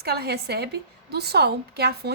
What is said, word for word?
que ela recebe do Sol, que é a fonte